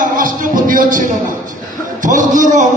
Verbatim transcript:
রাষ্ট্রপতিও ছিল না। ফজলুর রহমান